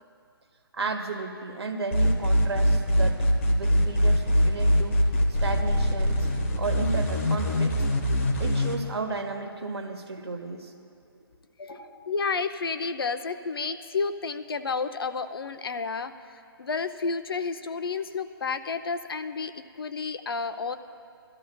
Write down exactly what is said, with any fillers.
Absolutely. And then you contrast that with leadership related to stagnations or internal conflicts. It shows how dynamic human history truly is. Yeah, it really does. It makes you think about our own era. Will future historians look back at us and be equally uh,